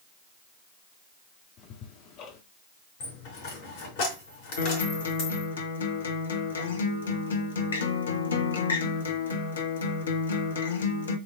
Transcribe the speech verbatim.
(no speech)